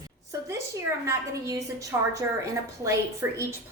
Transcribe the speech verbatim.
So this year I'm not going to use a charger and a plate for each